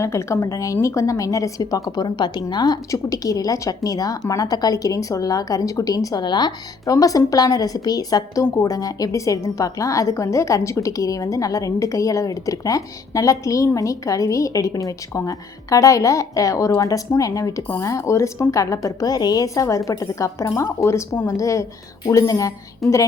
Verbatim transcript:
Welcome பண்ணுறேங்க. இன்றைக்கி வந்து நம்ம என்ன ரெசிபி பார்க்க போகிறோம்னு பார்த்தீங்கன்னா சுக்குட்டி கீரையில் சட்னி தான். மணத்தக்காளி கீரைன்னு சொல்லலாம், கரிஞ்சிக்குட்டின்னு சொல்லலாம். ரொம்ப சிம்பிளான ரெசிபி, சத்தும் கூடங்க. எப்படி செய்யுதுன்னு பார்க்கலாம். அதுக்கு வந்து கரிஞ்சிக்குட்டி கீரையை வந்து நல்லா ரெண்டு கையளவு எடுத்துருக்கிறேன். நல்லா க்ளீன் பண்ணி கழுவி ரெடி பண்ணி வச்சுக்கோங்க. கடாயில் ஒரு ஒன்றரை ஸ்பூன் எண்ணெய் விட்டுக்கோங்க. ஒரு ஸ்பூன் கடலைப்பருப்பு ரேஸாக வறுபட்டதுக்கு அப்புறமா ஒரு ஸ்பூன் வந்து உளுந்துங்க. இந்த